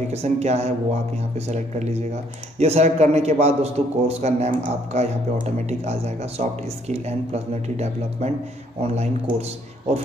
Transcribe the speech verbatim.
Qualification क्या है वो आप यहाँ पे सेलेक्ट कर लीजिएगा। ये सेलेक्ट करने के बाद दोस्तों कोर्स का नाम आपका यहाँ पे ऑटोमेटिक आ जाएगा, soft skill and personality development online course. और